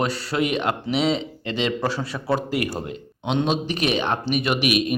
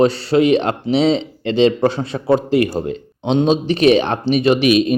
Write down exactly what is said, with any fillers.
অবশ্যই আপনি এদের প্রশংসা করতেই হবে। অন্যদিকে আপনি যদি